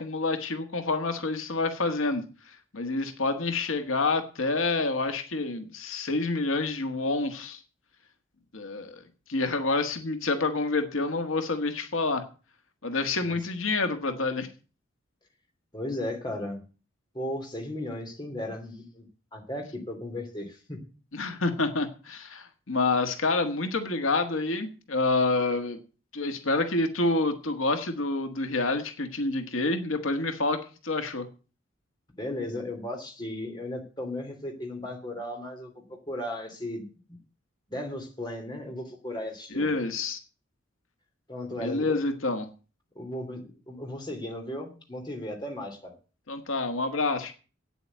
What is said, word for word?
cumulativo conforme as coisas que você vai fazendo. Mas eles podem chegar até, eu acho que seis milhões de wons, que agora se me disser para converter eu não vou saber te falar. Mas deve ser muito dinheiro para estar ali. Pois é, cara. Pô, seis milhões, quem dera até aqui para converter. Mas, cara, muito obrigado aí. Uh, eu espero que tu, tu goste do, do reality que eu te indiquei. Depois me fala o que, que tu achou. Beleza, eu vou assistir. Eu ainda estou meio refletindo para procurar, mas eu vou procurar esse Devil's Plan, né? Eu vou procurar esse. Isso. Pronto, beleza, então. Eu vou, eu vou seguindo, viu? Bom te ver. Até mais, cara. Então tá, um abraço.